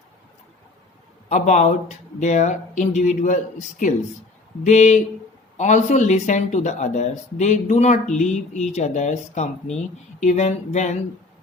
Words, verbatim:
about their individual skills. They also listen to the others. They do not leave each other's company even when